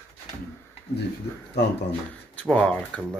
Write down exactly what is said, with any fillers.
जी, तां तां। Tubarakallah.